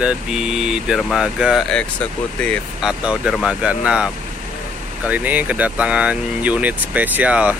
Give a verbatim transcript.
Di dermaga eksekutif atau dermaga enam. Kali ini kedatangan unit spesial